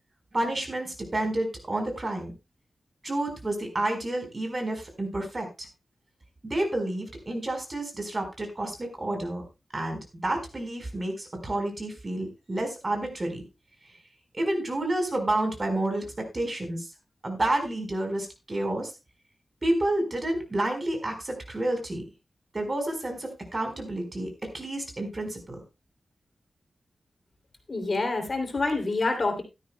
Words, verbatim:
Punishments depended on the crime. Truth was the ideal, even if imperfect. They believed injustice disrupted cosmic order, and that belief makes authority feel less arbitrary. Even rulers were bound by moral expectations. A bad leader risked chaos. People didn't blindly accept cruelty. There was a sense of accountability, at least in principle. Yes, and so while we are talking